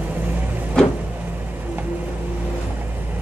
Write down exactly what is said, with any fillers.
(no speech)